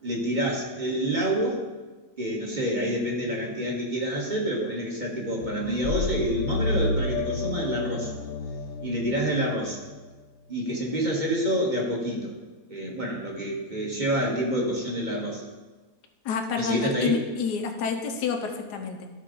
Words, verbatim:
le tirás el agua, que no sé, ahí depende de la cantidad que quieras hacer, pero tiene que ser tipo para media olla, y más o menos para que te consuma el arroz. Y le tirás el arroz. Y que se empiece a hacer eso de a poquito. Eh, bueno, lo que, que lleva al tiempo de cocción del arroz. Ah, perdón, y, y hasta este sigo perfectamente.